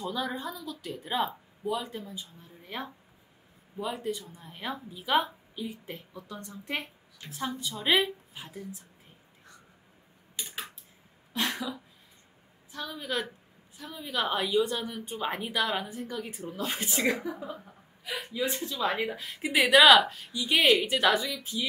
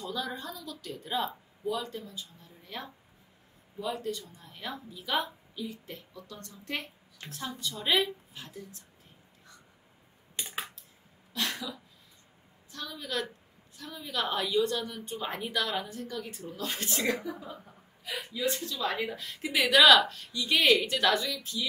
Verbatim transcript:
전화를 하는 것도 얘들아 뭐 할 때만 전화를 해요? 뭐 할 때 전화해요? 네가 일 대 어떤 상태? 상처를 받은 상태일 때. 상음이가 상음이가 아 이 여자는 좀 아니다라는 생각이 들었나 봐 지금. 이 여자 좀 아니다. 근데 얘들아 이게 이제 나중에 비